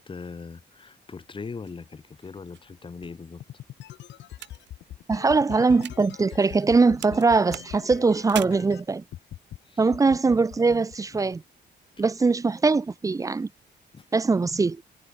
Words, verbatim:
آه، بورتريه ولا كاريكاتير ولا بتحب تعملي ايه بالظبط؟ بحاول اتعلم كنت الكاريكاتير من فترة بس حسيته صعب بالنسبة لي، فممكن ارسم بورتريه بس شوية، بس مش محترفة فيه يعني، رسم بسيط.